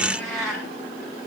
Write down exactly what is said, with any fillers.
(no speech)